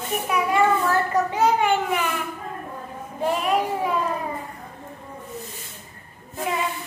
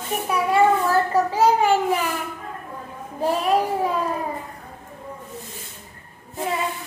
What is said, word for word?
की तरह और कपड़े पहनना है।